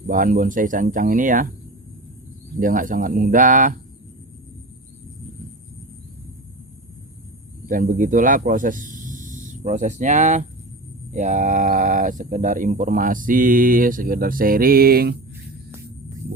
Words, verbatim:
bahan bonsai sancang ini ya, dia nggak sangat mudah. Dan begitulah proses prosesnya ya, sekedar informasi, sekedar sharing.